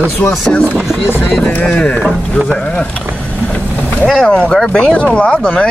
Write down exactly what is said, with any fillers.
Eu sou um acesso difícil aí, né, José? É, um lugar bem isolado, né?